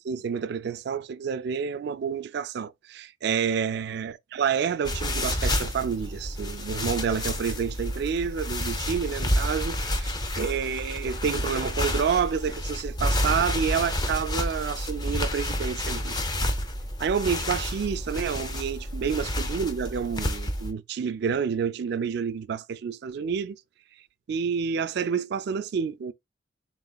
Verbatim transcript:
Sim, sem muita pretensão, se você quiser ver, é uma boa indicação. Eh, ela herda o time de basquete da família, assim, o irmão dela que é o presidente da empresa, do do time, né, no caso, eh, tem um problema com drogas, aí precisa ser passado e ela acaba assumindo a presidência ali. Aí é um ambiente machista, né, é um ambiente bem masculino, já que é um um time grande, né, um time da Major League de basquete dos Estados Unidos, e a série vai se passando assim,